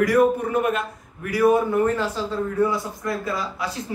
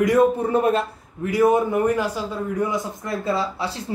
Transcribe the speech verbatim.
Video पूर्ण बघा. व्हिडिओवर नवीन असाल तर व्हिडिओला सबस्क्राईब करा. अशीच